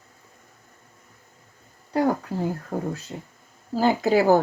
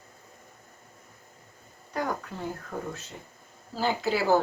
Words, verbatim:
Так, мої хороші, накрило